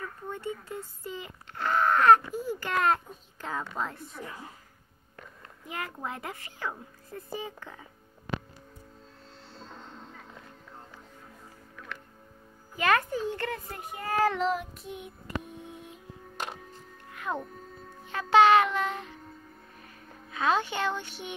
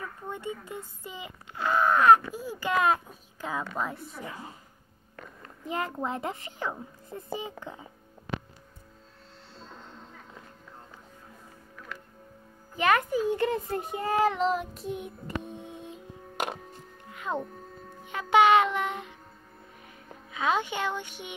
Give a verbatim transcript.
Будете все. А, Игра, Игра больше. Я guarda film, Сесика. Я се игра с Hello Kitty. Ау, я пала. Ау, Hello Kitty.